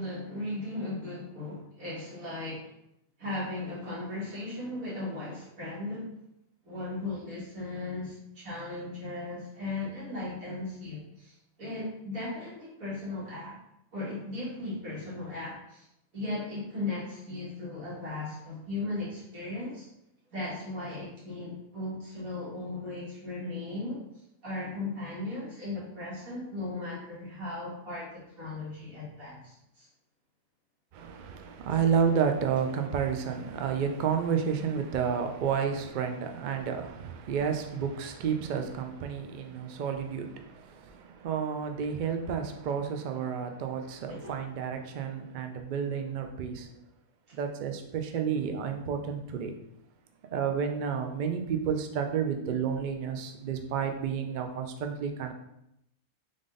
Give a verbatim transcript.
that reading a good book is like having a conversation with a wise friend, one who listens, challenges, and enlightens you. It definitely personal app, or it deeply personal app, yet it connects you to a vast of human experience. That's why I think books will always remain our companions in the present, no matter how far technology advances. I love that uh, comparison. Uh, a conversation with a wise friend, and uh, yes, books keeps us company in uh, solitude. Uh, they help us process our uh, thoughts, uh, find direction, and build inner peace. That's especially uh, important today. Uh, when uh, many people struggle with the loneliness despite being uh, constantly connected.